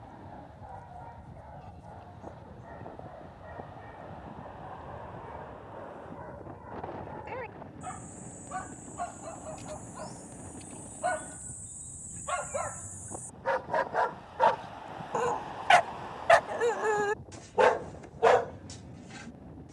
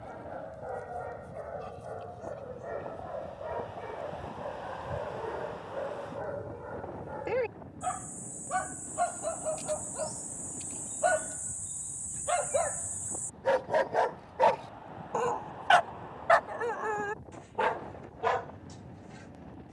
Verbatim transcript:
(no speech)